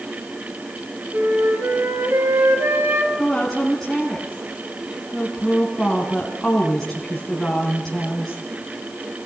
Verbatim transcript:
Go out on the terrace. Your poor father always took his cigar on the terrace.